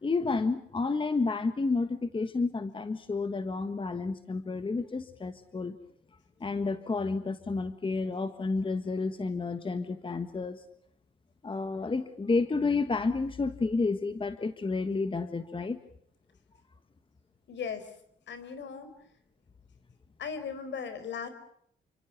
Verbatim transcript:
Even online banking notifications sometimes show the wrong balance temporarily, which is stressful. And uh, calling customer care often results in uh, generic answers. Uh, like day to day banking should feel easy, but it rarely does it, right? Yes, and you know, I remember last